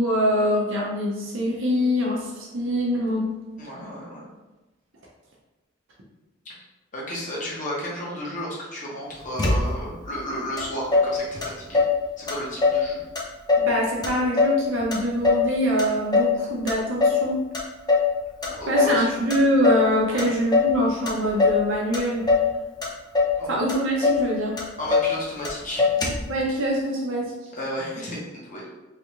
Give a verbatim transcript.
Ou heu, regarder une série, un film. Ouais, ouais, ouais. Heu, qu'est-ce tu joues à quel genre de jeu lorsque tu rentres, heu, le le le soir, quand c'est que tu es fatigué? C'est quoi le type de jeu? Bah, c'est pas un jeu qui va me demander, heu, beaucoup d'attention. Ouais, O c'est un OK. jeu, heu, auquel je joue quand je suis en mode, heu, manuel. Enfin, Oh. automatique, je veux dire. En mode pilote automatique? Ouais, pilote automatique. Heu, ouais, ouais.